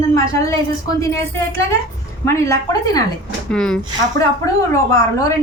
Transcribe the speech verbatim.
మసాలాలు వేసేసుకొని తినేస్తే ఎట్లాగా మనం ఇలా కూడా తినాలి. అప్పుడు అప్పుడు వారంలో రెండు